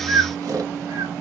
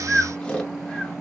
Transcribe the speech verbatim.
(no speech)